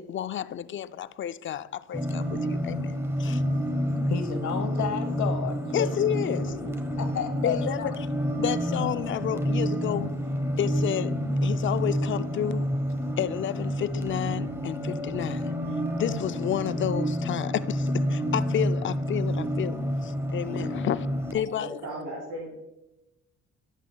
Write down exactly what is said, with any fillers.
won't happen again, but I praise God. I praise God with you. Amen. He's an on-time God. Yes, he is. Never, that song I wrote years ago, it said, he's always come through at eleven fifty-nine and fifty-nine. This was one of those times. I feel it, I feel it, I feel it. Amen. Anybody?